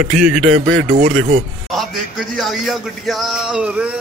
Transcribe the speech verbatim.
ठीक टाइम पे डोर देखो आप देखो जी आ गई गुड्डिया और